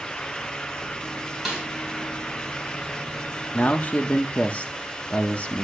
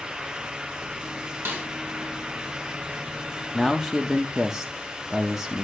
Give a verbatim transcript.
Now she had been kissed by this man.